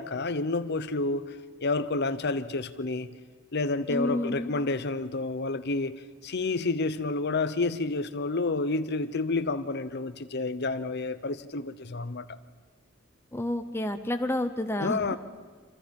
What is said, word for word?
క ఎన్నో పోస్టులు ఎవరికో లంచాలిచ్చేసుకొని, లేదంటే ఎవరో ఒకళ్ళ హ్మ్. రికమెండేషన్‌లతో వాళ్ళకి సీఈసీ చేసినోళ్ళు గూడా సీఎస్ఈ చేసినోళ్ళు ఈ త్రి త్రిబుల్ ఈ కాంపోనెంట్‌లో వచ్చి జా జాయిన్ అయ్యే పరిస్థితులకొచ్చేసామనమాట. ఓకే. అట్లా గూడా అవుతదా? ఆ!